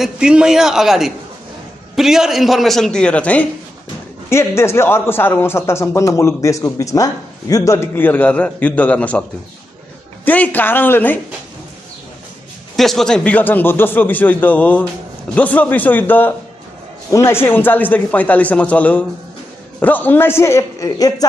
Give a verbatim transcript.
तीन महिना अगाडि प्रियर इन्फर्मेसन दिएर चाहिँ एक देशले अर्को सार्वभौम सत्ता सम्पन्न मुलुक देशको बीचमा युद्ध डिक्लेयर गरेर युद्ध गर्न सक्थ्यो। त्यही कारणले नै त्यसको चाहिँ विघटन भयो। दोस्रो विश्वयुद्ध हो। दोस्रो विश्वयुद्ध उन्नाइस सय उन्चालिस देखि पैंतालीस सम्म चल्यो र उन्नाइस सय एक